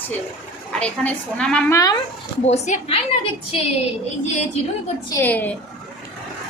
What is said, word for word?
আর এখানে সোনা মাম্মাম বসে আয়না দেখছে, এই যে চিরুনি করছে।